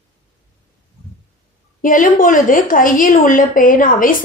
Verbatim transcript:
எழும்பொழுது கையில் உள்ள பேனாவை